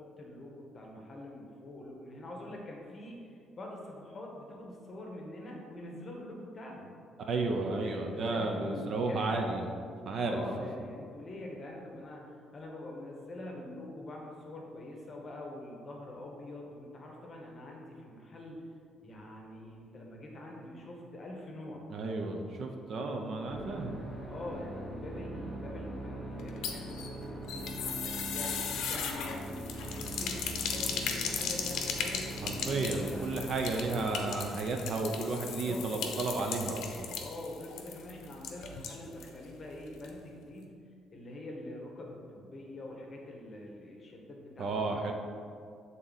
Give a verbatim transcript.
حط اللوجو بتاع المحل من فوق. احنا عاوز اقول لك كان في بعض الصفحات بتاخد الصور مننا وينزلوا اللوجو بتاعنا. ايوه ايوه ده بيسرقوها عادي عارف. اه يعني انتوا ليه يا جدعان؟ طب انا انا ببقى منزلها باللوجو وبعمل صور كويسه وبقى والظهر ابيض، وانت عارف طبعا انا عندي في المحل يعني انت لما جيت عندي شفت ألف نوع. ايوه شفت اه ما انا فاهم. اه يعني باب ال- باب المخدات حرفيا كل حاجه ليها حاجاتها وكل واحد ليه طلب طلب عليها. اه وغير كده كمان احنا عندنا في المحل مدخلين بقى ايه بند جديد اللي هي الركب الطبيه والحاجات ال- الشدات بتاعت اه حلو.